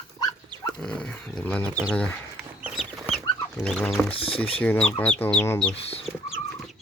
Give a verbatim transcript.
Uh, lima na talaga. Talagang sisiyo ng pato mga boss.